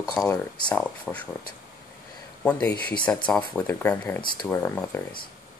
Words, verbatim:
call her Sal for short. One day she sets off with her grandparents to where her mother is.